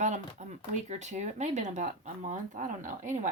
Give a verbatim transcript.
about a, a week or two. It may have been about a month. I don't know. Anyway,